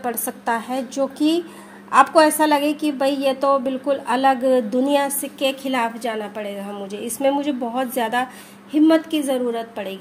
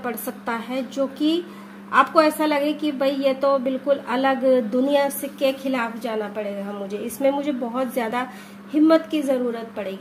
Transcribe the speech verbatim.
पड़ सकता है, जो कि आपको ऐसा लगे कि भाई ये तो बिल्कुल अलग दुनिया से के खिलाफ जाना पड़ेगा मुझे, इसमें मुझे बहुत ज़्यादा हिम्मत की ज़रूरत पड़ेगी।